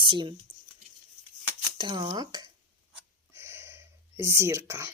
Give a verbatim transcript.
сім. Так, зірка.